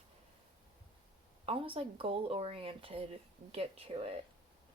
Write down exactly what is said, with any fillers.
almost like goal-oriented get to it.